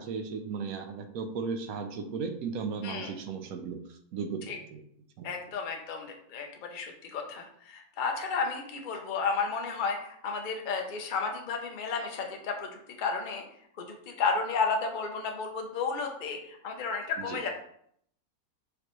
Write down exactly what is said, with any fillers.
সে সে মানে আ একে অপরের সাহায্য করে কিন্তু আমরা হুম, মানসিক সমস্যাগুলো দূর করতে ঠিক। পারি। একদম, একদম। দে একেবারে সত্যি কথা। তাছাড়া আমি কি বলব, আমার মনে হয় আমাদের অ্যা যে সামাজিকভাবে মেলামেশা যেটা প্রযুক্তির কারণে, প্রযুক্তির কারণে আলাদা বলব না, বলব দৌলতে আমাদের অনেকটা জি। কমে যাচ্ছে।